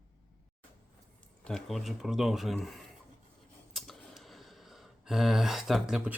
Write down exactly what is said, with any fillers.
Так, отже, продовжуємо. Е, так, для початку